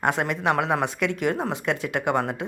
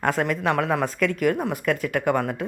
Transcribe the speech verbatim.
ആ സമയത്ത് നമ്മൾ നമസ്കരിക്കുമായിരുന്നു. നമസ്കരിച്ചിട്ടൊക്കെ വന്നിട്ട്